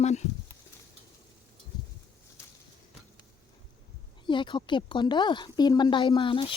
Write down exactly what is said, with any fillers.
มันยายเขาเก็บก่อนเด้อปีนบันไดมานะ